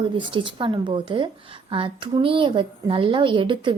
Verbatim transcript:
இது ஸ்டிச் பண்ணும்போது துணியை வ நல்லா எடுத்து